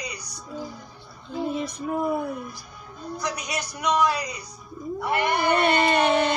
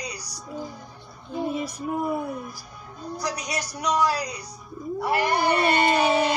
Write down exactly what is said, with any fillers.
Let me hear some noise. Let me hear some noise.